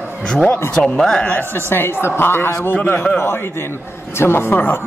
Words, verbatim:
dropped on there. Let's just say it's the part it's I will be avoiding tomorrow.